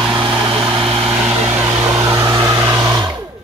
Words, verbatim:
(no speech)